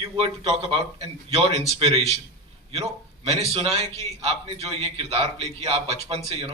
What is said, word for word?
you were to talk about and your inspiration, you know, मैंने सुना है कि आपने जो ये किरदार प्ले किया आप बचपन से, you know,